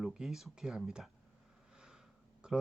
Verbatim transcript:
목록이 속해야 합니다.